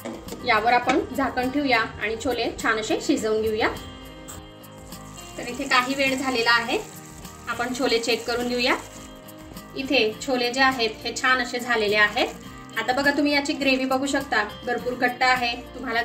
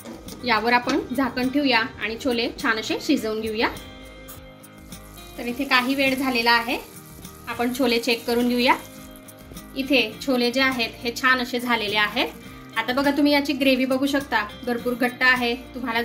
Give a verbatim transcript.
यावर आपण झाकण ठेवूया आणि छोले छान असे शिजवून घेऊया। तर इथे काही वेळ झालेला आहे, आपण छोले चेक करून घेऊया। इथे छोले जे आहेत हे छान असे झालेले आहेत। आता बघा तुम्ही याची ग्रेव्ही बघू शकता, भरपूर घट्ट आहे। तुम्हाला